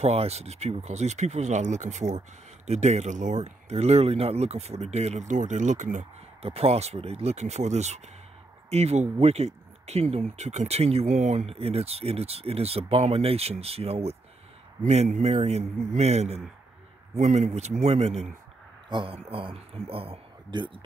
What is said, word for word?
surprise to these people, because these people are not looking for the day of the Lord. They're literally not looking for the day of the Lord. They're looking to, to prosper. They're looking for this evil, wicked kingdom to continue on in its in its in its abominations, you know, with men marrying men and women with women, and um, um, uh,